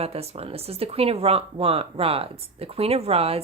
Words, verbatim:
about this one. This is the Queen of Rods. The Queen of Rods